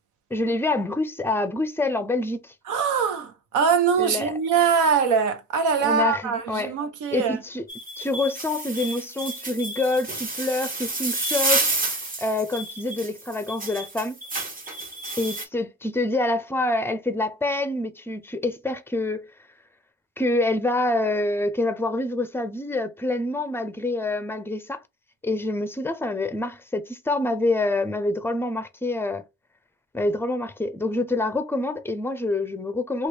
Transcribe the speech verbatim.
Je l'ai vu à Bruss à Bruxelles, en Belgique. Oh non, La génial! Ah là On a ri là, j'ai ouais et manqué. puis tu tu ressens ces émotions, tu rigoles, tu pleures, tu sursautes, heu, comme tu disais, de l'extravagance de la femme et tu te tu te dis à la fois, heu, elle fait de la peine, mais tu tu espères que qu'elle va, heu, qu'elle va pouvoir vivre sa vie, heu, pleinement malgré, heu, malgré ça et je me souviens, ça m'avait mar cette histoire m'avait, heu, m'avait drôlement marquée, heu, m'avait drôlement marquée donc je te la recommande et moi je je me recommande